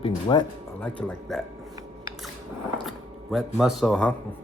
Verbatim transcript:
Being wet, I like it like that. Wet muscle, huh?